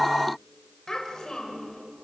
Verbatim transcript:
Action!